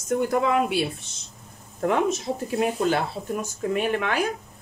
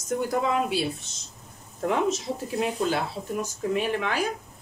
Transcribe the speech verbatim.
يستوي طبعا بينفش. تمام، مش هحط الكميه كلها، هحط نص الكميه اللي معايا